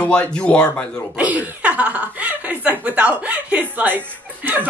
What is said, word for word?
know what? You are my little brother. Yeah. It's like without his like